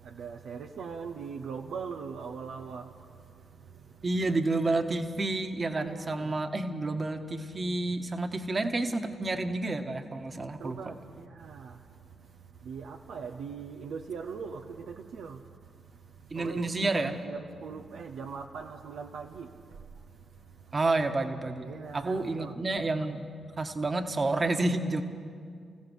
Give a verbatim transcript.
ada seriesnya kan di Global dulu awal-awal. Iya di Global T V ya kan, sama eh Global T V sama T V lain kayaknya sempet nyarin juga ya Pak ya, kalau nggak salah aku lupa. Ya. Di apa ya, di Indosiar dulu waktu kita kecil. Indosiar ya? Jam sepuluh eh jam delapan atau sembilan pagi. Oh ya pagi-pagi. Ya, aku ingetnya yang khas banget sore sih Juk.